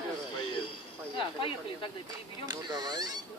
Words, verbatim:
Да, поехали тогда, переберем. Ну, давай.